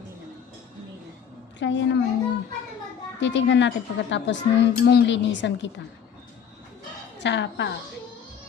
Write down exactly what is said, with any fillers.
Kaya naman. Titignan natin pagkatapos mong linisan kita. Tsaka pa.